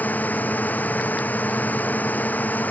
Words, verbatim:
(no speech)